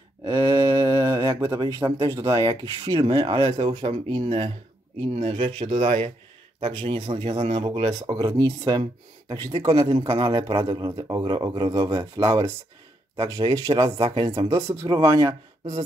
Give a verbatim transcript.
Eee, jakby to powiedzieć, tam też dodaję jakieś filmy, ale to już tam inne, inne rzeczy dodaję, także nie są związane w ogóle z ogrodnictwem. Także tylko na tym kanale porady ogrodowe Flowers. Także jeszcze raz zachęcam do subskrybowania, do